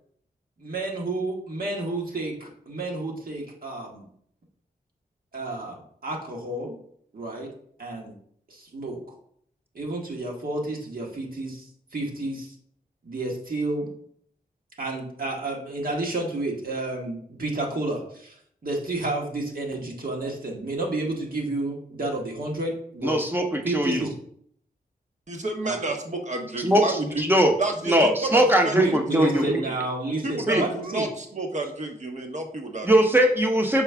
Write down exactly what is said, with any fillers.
men who men who take men who take um uh alcohol, right, and smoke, even to their forties, to their fifties, fifties, they're still, and uh, uh, in addition to it, um, bitter cola, they still have this energy to an extent. May not be able to give you that of the hundred. No, smoke will kill you. You said men that smoke and drink. Smoke, no, That's no, smoke and drink will kill you. Now, people that do not smoke and drink, you mean, not people that. You say you will say.